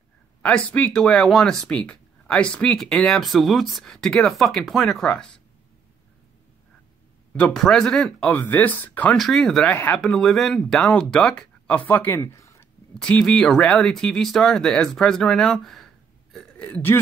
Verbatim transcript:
I speak the way I want to speak. I speak in absolutes to get a fucking point across. The president of this country that I happen to live in, Donald Duck, a fucking T V, a reality T V star that as the president right now,